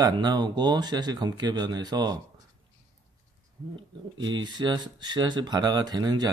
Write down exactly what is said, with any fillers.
안 나오고 씨앗이 검게 변해서 이 씨앗, 씨앗이 발화가 되는지